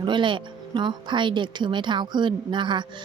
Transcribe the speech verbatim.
ด้วยแหละเนาะไพ่เด็กถือไม้เท้าขึ้นนะคะ